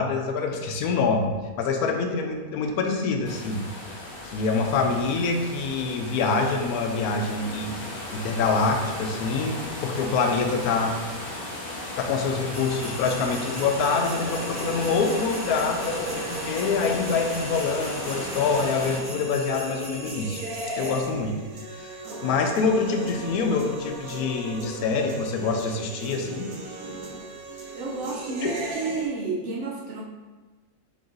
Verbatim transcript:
Agora eu esqueci o nome, mas a história é, bem, é muito parecida, assim. É uma família que viaja numa viagem intergaláctica, assim, porque o planeta está tá com seus recursos praticamente esgotados, e eles vão procurando um outro lugar para sobreviver, aí vai enrolando a história, a aventura baseada mais ou menos nisso. Eu gosto muito. Mas tem outro tipo de filme, outro tipo de, de série que você gosta de assistir, assim? Eu gosto muito de Game of Thrones.